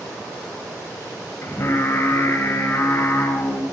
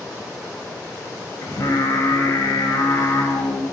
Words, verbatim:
(no speech)